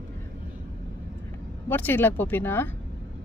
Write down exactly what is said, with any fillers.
What sila po pina?